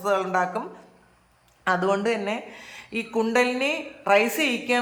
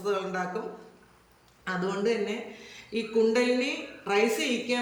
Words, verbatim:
ഉണ്ടാക്കും. അതുകൊണ്ട് തന്നെ ഈ കുണ്ടലിനി റൈസ് ചെയ്യിക്കുക